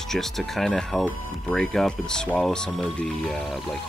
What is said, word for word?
just to kind of help break up and swallow some of the uh, like